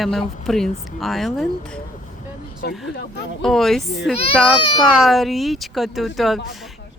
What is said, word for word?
Ми в Принц Айленд. Ось така річка тут.